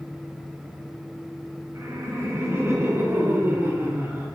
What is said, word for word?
(no speech)